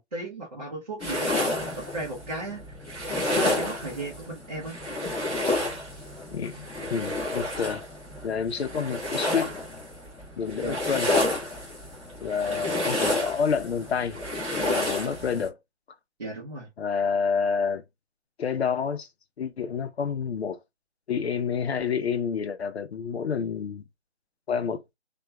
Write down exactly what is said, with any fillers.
tiếng hoặc là ba mươi phút bật ra một cái á, thời gian của mình em á. Ừ, ok. Là em sẽ có một cái switch dùng để upgrade và có lệnh vân tay để upgrade được. Dạ đúng rồi. Và cái đó ví dụ nó có một vê em hay hai vê em gì là phải mỗi lần qua một